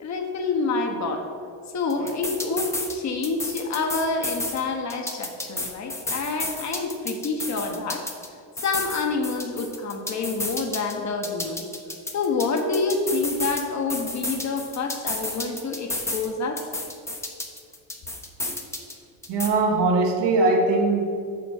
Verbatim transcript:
refill my ball. So it would change our entire life structure, right? And I am pretty sure that some animals would complain more than the humans. So what do you think that would be the first animal to expose us? Yeah, honestly, I think